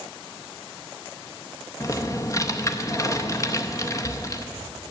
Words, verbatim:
(no speech)